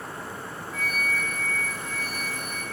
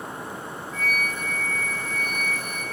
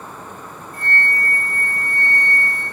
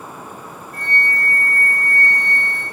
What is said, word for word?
(no speech)